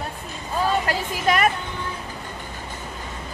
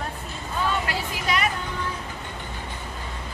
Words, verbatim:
Oh, can you see that?